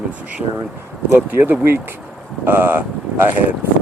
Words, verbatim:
For sharing. Look, the other week uh, I had